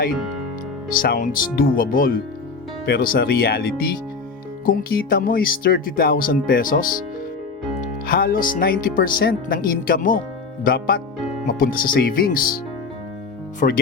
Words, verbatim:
Sounds doable. Pero sa reality, kung kita mo is thirty thousand pesos, halos ninety percent ng income mo dapat mapunta sa savings. Forget